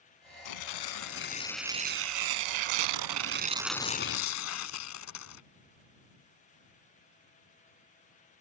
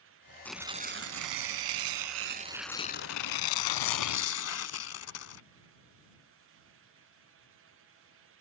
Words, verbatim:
(no speech)